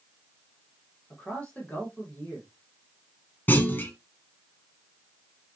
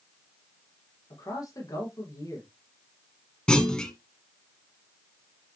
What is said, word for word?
Across the gulf of years.